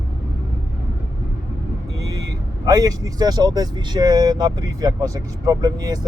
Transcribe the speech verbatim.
I, a jeśli chcesz, odezwij się na priv, jak masz jakiś problem, nie jesteś